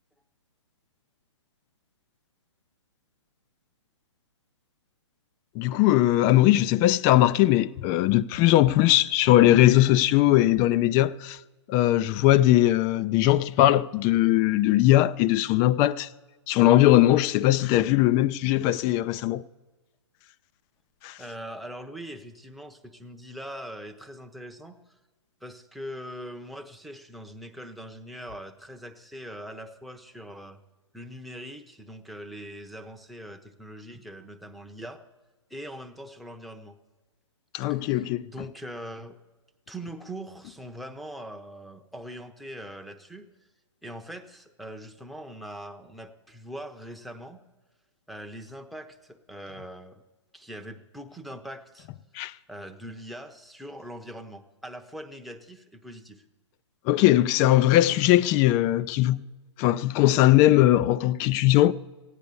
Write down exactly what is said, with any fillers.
Du coup, heu, Amaury, je sais pas si tu as remarqué, mais heu, de plus en plus sur les réseaux sociaux et dans les médias, heu, je vois des, heu, des gens qui parlent de de l'I A et de son impact sur l'environnement. Je sais pas si tu as vu le même sujet passer, heu, récemment? Euh, alors Louis, effectivement, ce que tu me dis là euh, est très intéressant parce que euh, moi, tu sais, je suis dans une école d'ingénieurs euh, très axée euh, à la fois sur euh, le numérique et donc euh, les avancées euh, technologiques, euh, notamment l'I A, et en même temps sur l'environnement. Ah OK, OK. Donc, euh, tous nos cours sont vraiment euh, orientés euh, là-dessus. Et en fait, euh, justement, on a, on a pu voir récemment euh, les impacts, euh, qui avaient beaucoup d'impacts euh, de l'I A sur l'environnement, à la fois négatif et positif. OK, donc c'est un vrai sujet qui, heu, qui vous enfin, qui te concerne même, heu, en tant qu'étudiant?